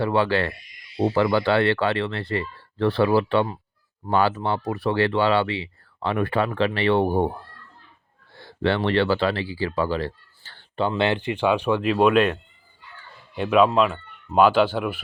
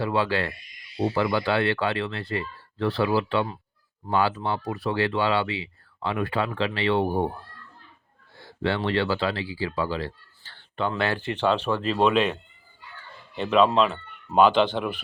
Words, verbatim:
करवा गए। ऊपर बताए हुए कार्यों में से जो सर्वोत्तम महात्मा पुरुषों के द्वारा भी अनुष्ठान करने योग्य हो वह मुझे बताने की कृपा करे। तब महर्षि सारस्वत जी बोले, हे ब्राह्मण, माता सरस्वती